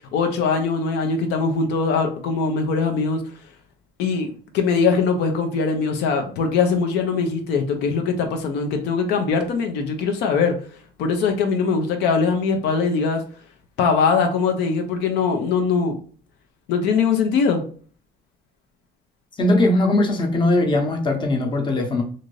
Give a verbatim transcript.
Ocho años, nueve años que estamos juntos ah, como mejores amigos y que me digas que no puedes confiar en mí. O sea, ¿por qué hace mucho ya no me dijiste esto? ¿Qué es lo que está pasando? ¿En qué tengo que cambiar también? Yo, yo quiero saber. Por eso es que a mí no me gusta que hables a mi espalda y digas pavadas, como te dije, porque no, no, no, no tiene ningún sentido. Siento que es una conversación que no deberíamos estar teniendo por teléfono.